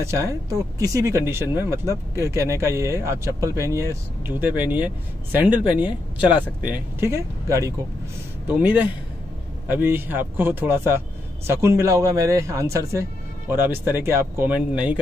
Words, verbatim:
चाहें तो किसी भी कंडीशन में, मतलब कहने का ये है, आप चप्पल पहनिए, जूते पहनिए, सैंडल पहनिए, चला सकते हैं, ठीक है, गाड़ी को। तो उम्मीद है अभी आपको थोड़ा सा सुकून मिला होगा मेरे आंसर से, और अब इस तरह के आप कमेंट नहीं